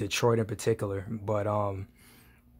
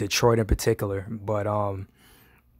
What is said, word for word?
Detroit in particular. But um,